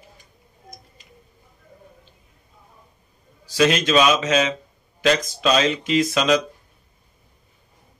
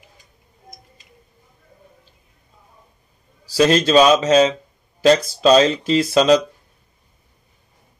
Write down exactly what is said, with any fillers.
सही जवाब है टेक्सटाइल की सनत।